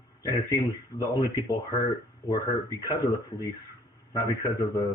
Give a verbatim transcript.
And it seems the only people hurt were hurt because of the police, not because of the